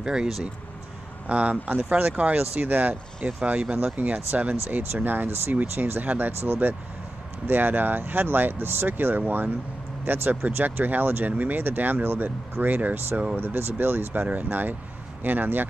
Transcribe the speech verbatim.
Very easy. Um, on the front of the car, you'll see that if uh, you've been looking at sevens, eights, or nines, you'll see we changed the headlights a little bit. That uh, headlight, the circular one, that's a projector halogen. We made the diameter a little bit greater so the visibility is better at night. And on the